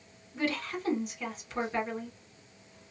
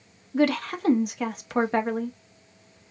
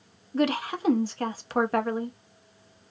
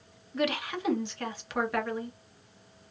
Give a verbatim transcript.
"Good heavens!" gasped poor Beverly.